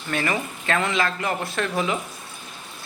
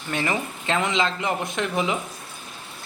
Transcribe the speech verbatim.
Menu কেমন লাগলো অবশ্যই বলো।